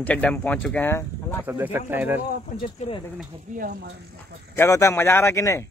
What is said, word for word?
Dam पहुंच चुके हैं, आप सब देख सकते हैं इधर। क्या कहता है, मजा आ रहा कि नहीं?